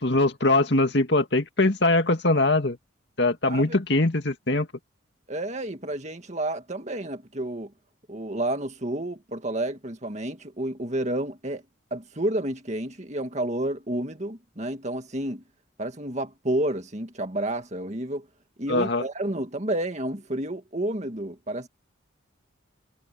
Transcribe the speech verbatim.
Os meus próximos, assim, pô, tem que pensar em ar-condicionado. Tá, tá Ah, muito quente esses tempos. é, e pra gente lá também, né? Porque o, o- lá no sul, Porto Alegre principalmente, o, o verão é absurdamente quente e é um calor úmido, né? Então, assim, parece um vapor, assim, que te abraça, é horrível. E o Aham. inverno também é um frio úmido, parece